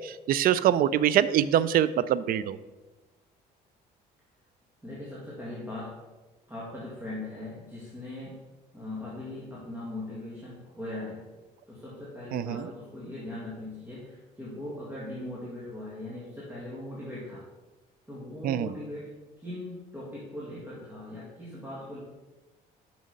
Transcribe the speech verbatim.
जिससे उसका मोटिवेशन एकदम से मतलब बिल्ड हो। देखिए, सबसे पहली बात, आपका जो फ्रेंड है जिसने अ, अभी अपना मोटिवेशन खोया है, तो सबसे पहली हुँ, बात हुँ। उसको ये ध्यान रखनी चाहिए कि वो अगर डीमोटिवेट हुआ है, यानी उससे पहले वो मोटिवेट था, तो वो हुँ, हुँ। मोटिवेट किन टॉपिक को लेकर था या किस बात को